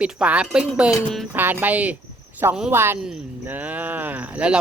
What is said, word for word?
ปิดฝาปึ้งเบิงผ่านไปสองวันนะแล้วเรา